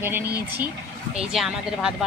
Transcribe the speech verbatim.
বেড়ে নিয়েছি। এই যে আমাদের ভাত